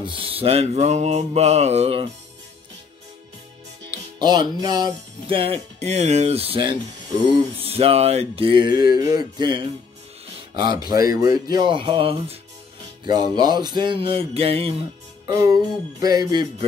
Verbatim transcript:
Sent from above. I'm not that innocent. Oops, I did it again. I play with your heart. Got lost in the game. Oh, baby, baby.